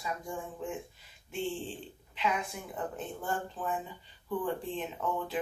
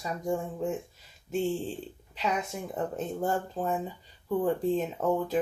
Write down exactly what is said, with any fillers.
I'm dealing with the passing of a loved one who would be an older